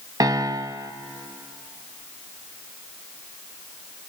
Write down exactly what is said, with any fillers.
(no speech)